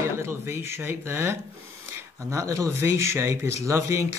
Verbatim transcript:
A little V shape there, and that little V shape is lovely and